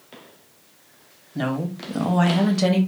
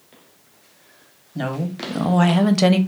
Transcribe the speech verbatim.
No. No, I haven't any